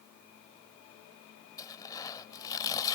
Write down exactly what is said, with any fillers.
(no speech)